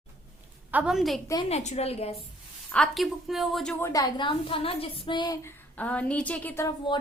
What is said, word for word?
अब हम देखते हैं नेचुरल गैस। आपकी बुक में वो जो वो डायग्राम था ना जिसमें नीचे की तरफ वाटर